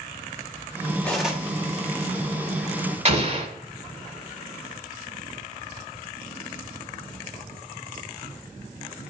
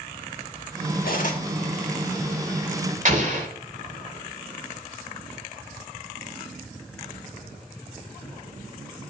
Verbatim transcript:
(no speech)